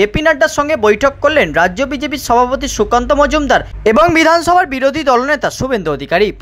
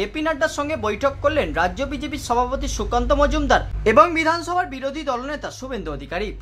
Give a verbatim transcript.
JP নাড্ডার সঙ্গে বৈঠক করলেন রাজ্য বিজেপির সভাপতি সুকান্ত মজুমদার এবং বিধানসভার বিরোধী দলনেতা শুভেন্দু অধিকারী।